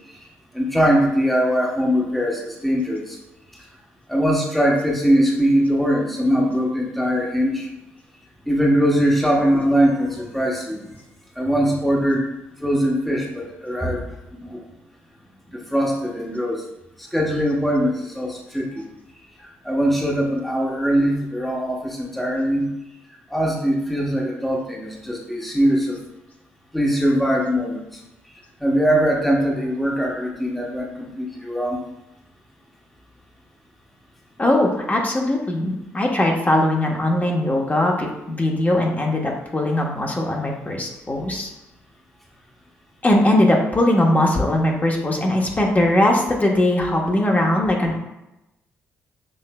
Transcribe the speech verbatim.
and trying to D I Y home repairs is dangerous. I once tried fixing a squeaky door and somehow broke the entire hinge. Even grocery shopping online can surprise you. I once ordered frozen fish but arrived defrosted and gross. Scheduling appointments is also tricky. I once showed up an hour early to the wrong office entirely. Honestly, it feels like adulting is just a series of please survive moments. Have you ever attempted a workout routine that went completely wrong? Oh, absolutely. I tried following an online yoga vi- video and ended up pulling a muscle on my first pose. And ended up pulling a muscle on my first pose, and I spent the rest of the day hobbling around like an